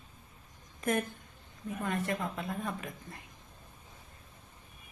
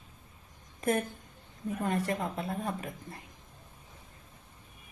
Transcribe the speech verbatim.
तर मी कोणाच्या पापाला घाबरत नाही.